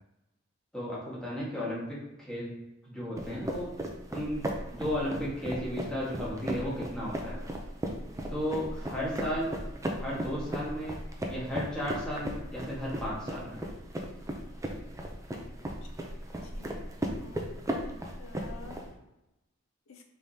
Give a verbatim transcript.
तो आपको बताना है कि ओलंपिक खेल जो होते हैं वो उन दो ओलंपिक खेल के बीच का जो अवधि है वो कितना होता है। तो हर साल, हर दो साल में, या हर चार साल में, या फिर हर पाँच साल में।